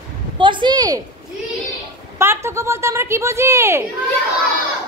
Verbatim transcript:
পড়ছি? পার্থক্য বলতে আমরা কি বুঝি?